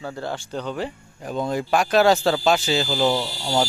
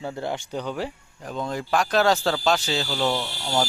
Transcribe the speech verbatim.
আপনাদের আসতে হবে এবং এই পাকা রাস্তার পাশে হলো আমাদের